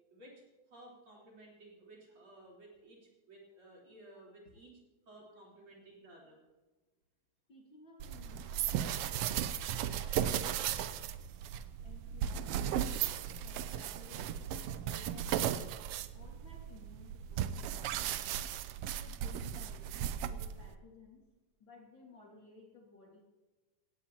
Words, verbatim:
which herb complementing which uh, with each with uh, e- uh, with each herb complementing the other. Speaking of entheogens and antioxidants, what has immune supporting effects? They don't silence all pathogens, but they modulate the body